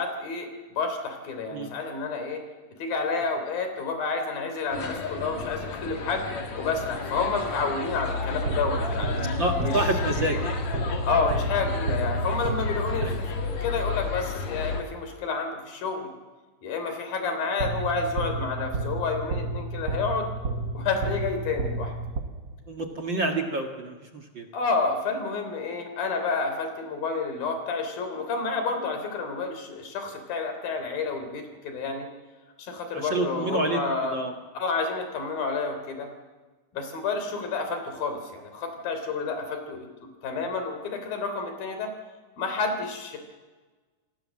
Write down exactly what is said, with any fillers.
ساعات إيه باشطح كده، يعني إمم. ساعات إن أنا إيه، بتيجي عليَّ أوقات وبابقى عايز أنعزل عن الناس كلّها ومش عايز أكلّم حد وباسرح، فهُم متعودين على الكلام دوّة يعني ص صاحب مزاج. آه، مش حاجة جديدة يعني، فهُم لمّا بيلاقوني كده يقول لك بس يا إما في مشكلة عنده في الشغل، يا إما في حاجة معاه هو عايز يقعد مع نفسه، هو يومين اتنين كده هيقعد وهتلاقيه جاي تاني لوحده. ومطمنين عليك بقى وكده، ما فيش مشكلة. آه، فالمهم إيه، أنا بقى قفلت الموبايل اللي هو بتاع الشغل، وكان معايا برضه على فكرة الموبايل الش الشخصي بتاعي بقى بتاع العيلة والبيت وكده يعني، عشان خاطر عشان برضه يطمنوا هُم عليك وكده آه. آه، عايزين يطمنوا عليَّ وكده، بس موبايل الشغل ده قفلته خالص، يعني الخط بتاع الشغل ده قفلته ت تمامًا، وكده، كده الرقم التاني ده ما حدش